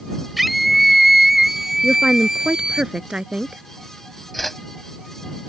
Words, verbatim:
You'll find them quite perfect, I think.